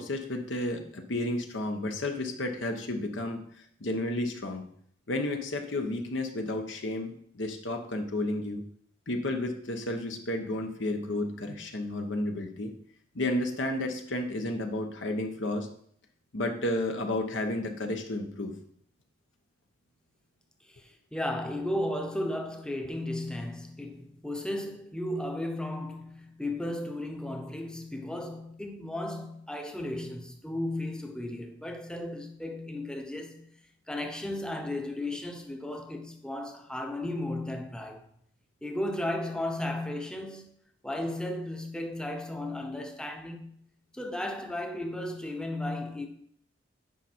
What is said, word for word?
Obsessed with uh, appearing strong, but self respect helps you become genuinely strong. When you accept your weakness without shame, they stop controlling you. People with self respect don't fear growth, correction, or vulnerability. They understand that strength isn't about hiding flaws, but uh, about having the courage to improve. Yeah, ego also loves creating distance. It pushes you away from people during conflicts because it wants isolations to feel superior. But self respect encourages connections and resolutions because it wants harmony more than pride. Ego thrives on separations while self respect thrives on understanding. So that's why people strive by